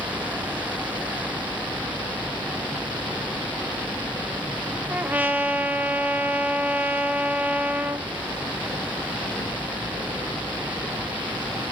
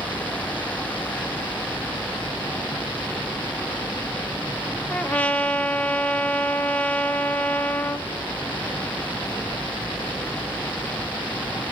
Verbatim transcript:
(no speech)